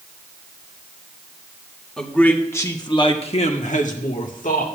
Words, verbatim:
A great chief like him has more thought.